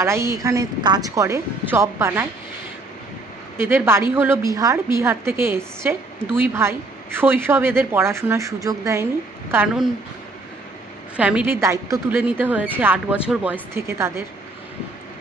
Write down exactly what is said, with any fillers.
তারাই এখানে কাজ করে, চপ বানায়। এদের বাড়ি হলো বিহার, বিহার থেকে এসছে দুই ভাই। শৈশব এদের পড়াশোনার সুযোগ দেয়নি, কারণ ফ্যামিলির দায়িত্ব তুলে নিতে হয়েছে আট বছর বয়স থেকে তাদের।